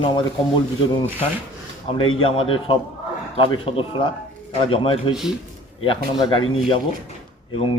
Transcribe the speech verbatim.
আমাদের কম্বল বিতরণ অনুষ্ঠান আমরা এই যে আমাদের সব ক্লাবের সদস্যরা তারা জমায়েত হয়েছি, এখন আমরা গাড়ি নিয়ে যাব এবং